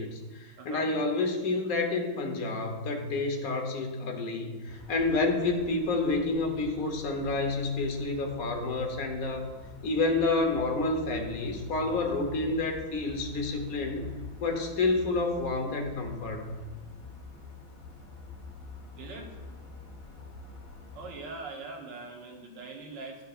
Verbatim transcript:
And I always feel that in Punjab, the day starts it early, and when with people waking up before sunrise, especially the farmers and the even the normal families, follow a routine that feels disciplined but still full of warmth and comfort. Is it? Oh yeah, yeah, man. I mean, the daily life